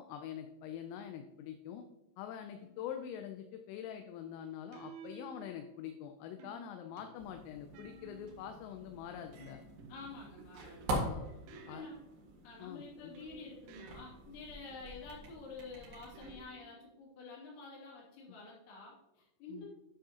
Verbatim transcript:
அவன் எனக்கு பையன் தான் எனக்கு பிடிக்கும். அவன் அன்னைக்கு தோல்வி அடைஞ்சுட்டு ஃபெயில் ஆயிட்டு வந்தான்னாலும், அப்பயும் அவன எனக்கு பிடிக்கும். அதுக்காக நான் அத மாத்த மாட்டேன். அந்த பிடிக்கிறது, பாசம் வந்து மாறாதுல்ல. ஆமாங்க. அ ஆ. நம்ம இப்ப வீடு இருக்குன்னா, இதுல ஏதாச்சும் ஒரு வாசனையா ஏதாச்சும் பூக்கள் அந்த மாதிரிலாம் வச்சு வளர்த்தா, ம். இன்னும்